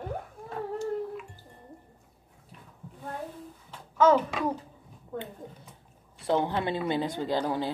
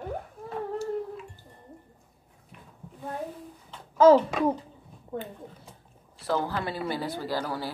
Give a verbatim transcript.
Oh, cool. So how many minutes we got on there?